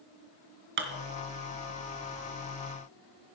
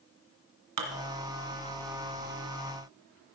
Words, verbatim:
(no speech)